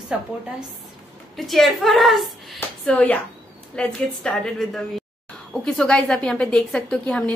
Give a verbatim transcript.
support us, to cheer for us. So yeah, let's get started with the video. Okay, so guys आप यहाँ पे देख सकते हो कि हमने